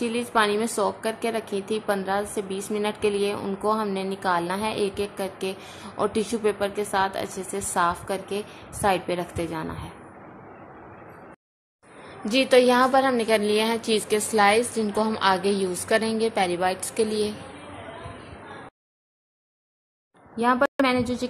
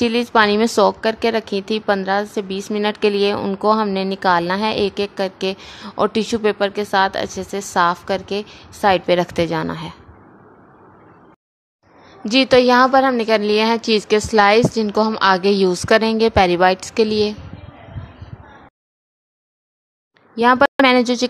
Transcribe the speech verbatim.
Chillies पानी में सोक करके रखी थी पंद्रह से बीस मिनट के लिए। उनको हमने निकालना है एक एक करके और टिश्यू पेपर के साथ अच्छे से साफ़ करके साइड पे रखते जाना है। जी तो यहाँ पर हमने कर लिए हैं चीज़ के स्लाइस, जिनको हम आगे यूज़ करेंगे पेरी बाइट्स के लिए। यहाँ पर मैंने जो